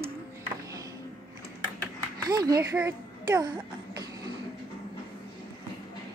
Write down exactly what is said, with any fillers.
Hi, you heard the